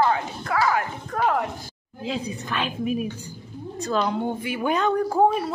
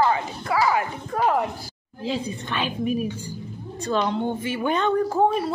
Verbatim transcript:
God, God, God. Yes, it's five minutes to our movie. Where are we going?